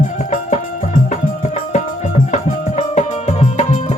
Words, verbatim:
(no speech)